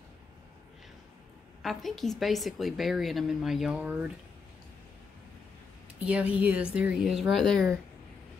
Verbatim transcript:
I think he's basically burying them in my yard. Yeah, he is. There he is, right there.